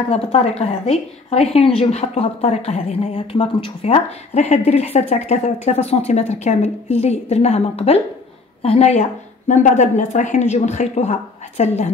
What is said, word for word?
هكذا بالطريقه هذه. رايحين نجيو نحطوها بالطريقه هذه هنايا كما راكم تشوفيها. رايحه ديري الحساب تاعك ثلاثة سنتيمتر كامل اللي درناها من قبل. هنايا من بعد البنات رايحين نجيو نخيطوها حتى لهنا.